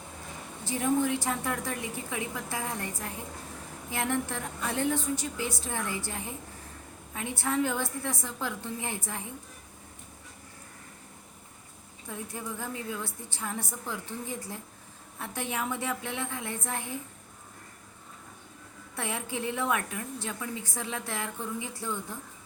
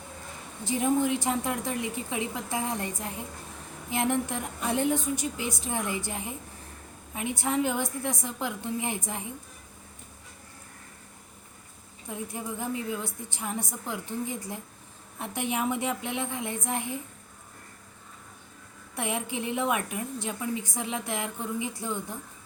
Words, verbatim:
जिरं मोहरी छान तडतडली की कढीपत्ता घालायचा आहे. यानंतर आलं लसूणची पेस्ट घालायची आहे आणि छान व्यवस्थित असं परतून घ्यायचं आहे. तर इथे बघा मी व्यवस्थित छान असं परतून घेतलं आहे. आता यामध्ये आपल्याला घालायचं आहे तयार केलेलं वाटण जे आपण मिक्सरला तयार करून घेतलं होतं.